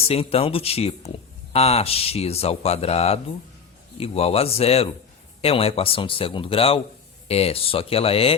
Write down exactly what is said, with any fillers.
ser então do tipo ax ao quadrado igual a zero. É uma equação de segundo grau? É, só que ela é